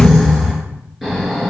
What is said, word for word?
(no speech)